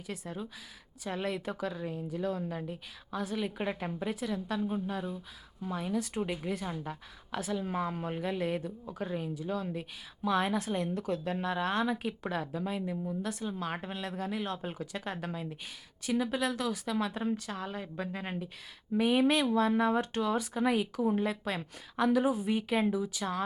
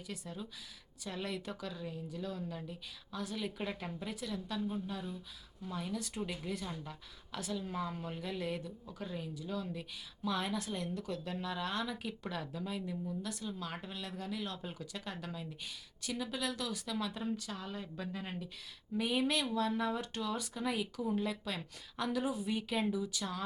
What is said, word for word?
చేశారు. చలి అయితే ఒక రేంజ్లో ఉందండి. అసలు ఇక్కడ టెంపరేచర్ ఎంత అనుకుంటున్నారు? మైనస్ టూ డిగ్రీస్ అంట. అసలు మామూలుగా లేదు, ఒక రేంజ్లో ఉంది. మా ఆయన అసలు ఎందుకు వద్దన్నారా నాకు ఇప్పుడు అర్థమైంది. ముందు అసలు మాట వినలేదు కానీ లోపలికి వచ్చాక అర్థమైంది. చిన్నపిల్లలతో వస్తే మాత్రం చాలా ఇబ్బందేనండి. మేమే వన్ అవర్ టూ అవర్స్ కన్నా ఎక్కువ ఉండలేకపోయాం. అందులో వీకెండ్ చాలా